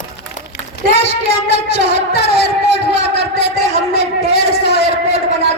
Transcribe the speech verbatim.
देश के अंदर चौहत्तर एयरपोर्ट हुआ करते थे, हमने डेढ़ सौ एयरपोर्ट बना